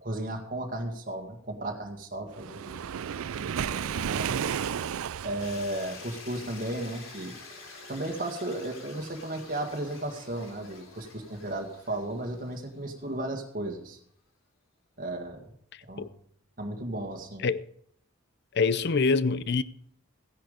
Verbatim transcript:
cozinhar com a carne de sol, né? Comprar carne de sol, fazer. É, cuscuz também, né? Que também faço, eu não sei como é que é a apresentação, né? Do cuscuz temperado que tu falou, mas eu também sempre misturo várias coisas. É, então, é muito bom, assim. É, é isso mesmo. E